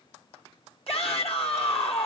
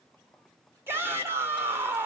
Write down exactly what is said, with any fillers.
Got him!